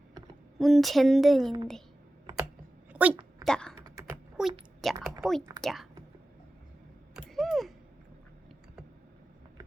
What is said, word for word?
문젠든인데. 호이따, 호이따, 호이따.